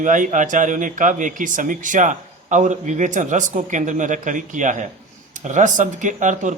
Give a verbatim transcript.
अनुयायी आचार्यों ने काव्य की समीक्षा और विवेचन रस को केंद्र में रखकर किया है। रस शब्द के अर्थ और